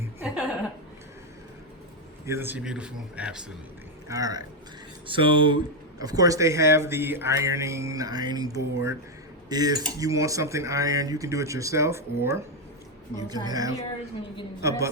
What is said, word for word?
Isn't she beautiful? Absolutely. All right. So, of course, they have the ironing, the ironing board. If you want something ironed, you can do it yourself, or you can have a, but